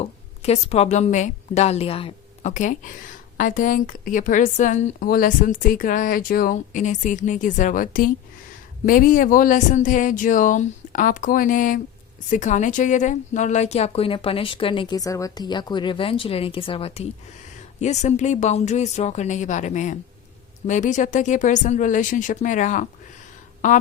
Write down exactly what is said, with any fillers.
किस प्रॉब्लम में डाल दिया है। ओके, आई थिंक ये पर्सन वो लेसन सीख रहा है जो इन्हें सीखने की ज़रूरत थी। मे बी ये वो लेसन थे जो आपको इन्हें सिखाने चाहिए थे, नॉट लाइक कि आपको इन्हें पनिश करने की ज़रूरत थी या कोई रिवेंज लेने की ज़रूरत थी। ये सिंपली बाउंड्रीज ड्रॉ करने के बारे में है। मे बी जब तक ये पर्सन रिलेशनशिप में रहा